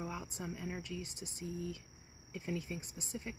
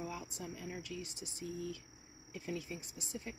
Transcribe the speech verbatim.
Throw out some energies to see if anything specific